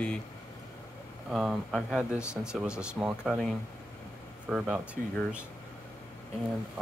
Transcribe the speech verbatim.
Um, I've had this since it was a small cutting for about two years, and